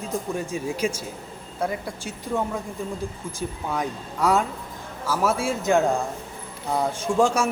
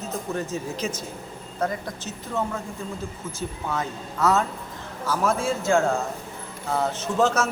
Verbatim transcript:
করে যে রেখেছে তার একটা চিত্র আমরা কিন্তু এর মধ্যে খুঁজে পাই। আর আমাদের যারা শুভাকাঙ্ক্ষী